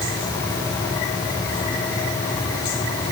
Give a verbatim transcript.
(no speech)